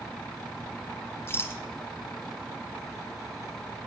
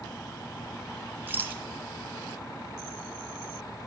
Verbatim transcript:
(no speech)